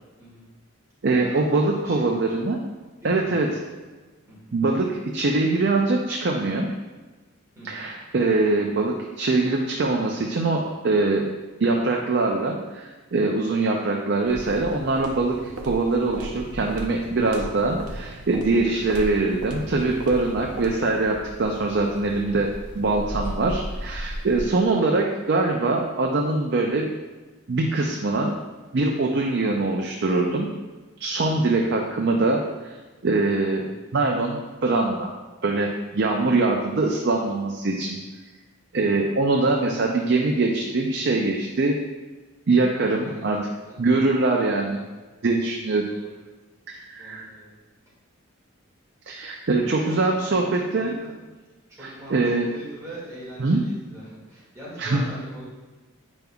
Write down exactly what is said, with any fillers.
Ee, o balık kovalarını, evet evet, balık içeriye giriyor ancak çıkamıyor. Ee, balık içeri girip çıkamaması için o e, yapraklarla, e, uzun yapraklar vesaire, onlarla balık kovaları oluşturup kendimi biraz daha e, diğer işlere verirdim. Tabii barınak vesaire yaptıktan sonra zaten elimde baltam var. E, son olarak galiba adanın böyle bir kısmına bir odun yığını oluştururdum. Son dilek hakkımı da e, naylon branda, böyle yağmur yağdığında ıslanmaması için. E, onu da mesela bir gemi geçti, bir şey geçti, yakarım artık, görürler yani diye düşünüyorum. E, çok güzel bir sohbetti. çok E, mantıklıydı ve hı? eğlenceliydi de. Yalnız şey var, hani bu